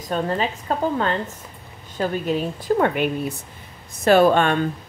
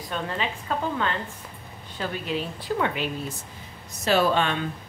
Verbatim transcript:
So in the next couple months, she'll be getting two more babies. So um,